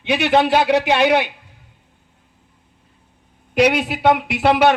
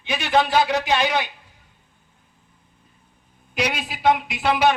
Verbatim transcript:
ये जो जन जागृति आई रही तेईस डिसेम्बर